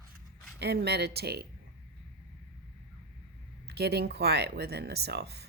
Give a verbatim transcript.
and meditate, getting quiet within the self.